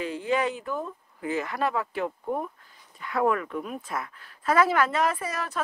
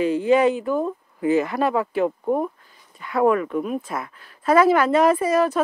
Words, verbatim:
이 아이도 예, 하나밖에 없고 하월금. 자, 사장님 안녕하세요. 저